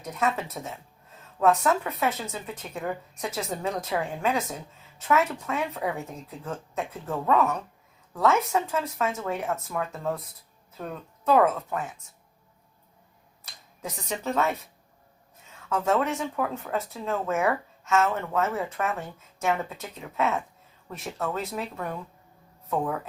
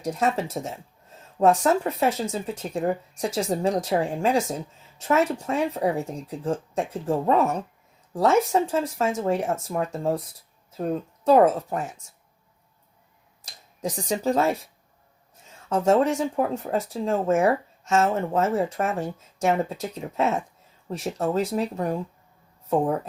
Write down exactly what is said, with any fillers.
had happened to them. While some professions in particular, such as the military and medicine, try to plan for everything that could go, that could go wrong, life sometimes finds a way to outsmart the most through thorough of plans. This is simply life. Although it is important for us to know where, how, and why we are traveling down a particular path, we should always make room for